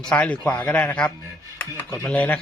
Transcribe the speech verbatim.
ซ้ายหรือขวาก็ได้นะครับกดมันเลยนะครับ